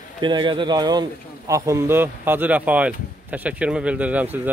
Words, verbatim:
Binəqədi rayon Axundu Hacı Rəfail. Təşəkkürümü bildirirəm sizə.